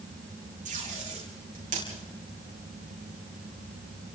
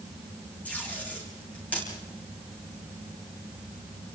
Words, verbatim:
(no speech)